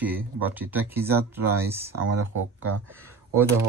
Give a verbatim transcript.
but এটা কি জাত রাইস আমার হোক্কা ও দেখো